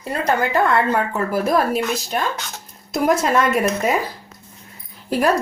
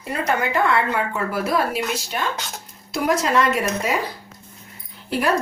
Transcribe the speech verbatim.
ಇನ್ನು tomato add ಮಾಡ್ಕೊಳ್ಬೋದು, ಅದು ನಿಮ್ಮ ಇಷ್ಟ, ತುಂಬ ಚೆನ್ನಾಗಿರುತ್ತೆ. ಈಗ